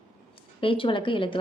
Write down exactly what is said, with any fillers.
பேச்சு வழக்கு எழுத்து